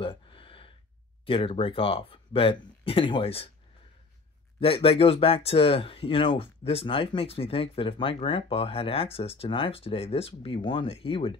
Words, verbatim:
to get her to break off. But anyways, that, that goes back to, you know, this knife makes me think that if my grandpa had access to knives today, this would be one that he would